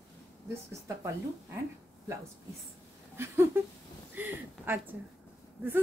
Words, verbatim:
This is the pallu and blouse piece. Acha.